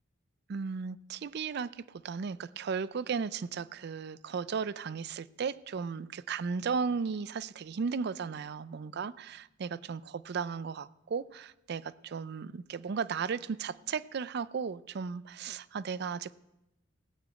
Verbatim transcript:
음 팁이라기보다는 그러니까 결국에는 진짜 그 거절을 당했을 때 좀 그 감정이 사실 되게 힘든 거잖아요. 뭔가 내가 좀 거부당한 것 같고 내가 좀 이렇게 뭔가 나를 좀 자책을 하고 좀 '아 내가 아직'